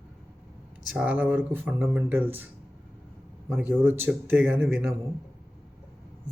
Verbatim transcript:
చాలా వరకు ఫండమెంటల్స్ మనకి ఎవరో చెప్తే కానీ వినము.